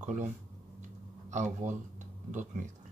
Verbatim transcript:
كولوم أو فولت دوت متر.